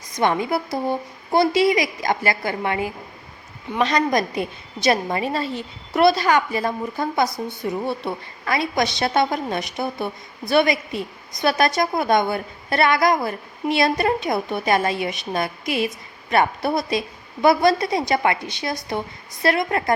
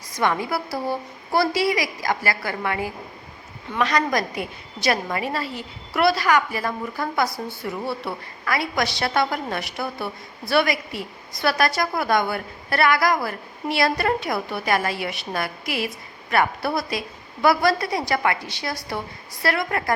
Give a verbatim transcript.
स्वामी भक्त हो. कोणतीही व्यक्ती आपल्या कर्माने महान बनते, जन्माने नाही. क्रोध हा आपल्याला मूर्खांपासून सुरू होतो आणि पश्चातावर नष्ट होतो. जो व्यक्ती स्वतःच्या क्रोधावर, रागावर नियंत्रण ठेवतो त्याला यश नक्कीच प्राप्त होते. भगवंत त्यांच्या पाठीशी असतो. सर्व प्रकार